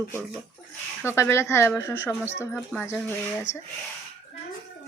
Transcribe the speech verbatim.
করব। সকালবেলা থালা বাসন সমস্ত ভাব মাজা হয়ে গেছে।